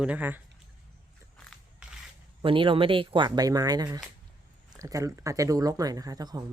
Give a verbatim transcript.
ดูนะคะวันนี้เราไม่ได้กวาดใบไม้นะคะอาจจะอาจจะดูรกหน่อยนะคะเจ้าของ